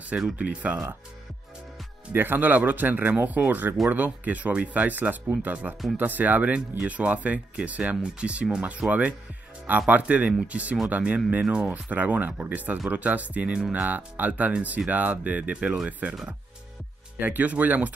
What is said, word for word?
ser utilizada. Dejando la brocha en remojo os recuerdo que suavizáis las puntas, las puntas se abren y eso hace que sea muchísimo más suave, aparte de muchísimo también menos tragona, porque estas brochas tienen una alta densidad de, de pelo de cerda. Y aquí os voy a mostrar